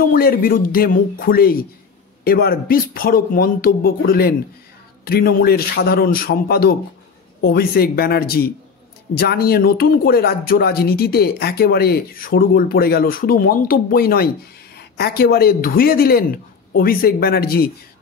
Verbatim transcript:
তৃণমূলের বিরুদ্ধে মুখ খুলেই এবার বিস্ফোরক মন্তব্য করলেন তৃণমূলের সাধারণ সম্পাদক অভিষেক ব্যানার্জি। জানিয়ে নতুন করে রাজ্য রাজনীতিতে একেবারে শোরগোল পড়ে গেল। শুধু মন্তব্যই নয়, একেবারে ধুয়ে দিলেন অভিষেক ব্যানার্জি।